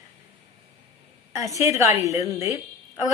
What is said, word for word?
சீர்காழியிலிருந்து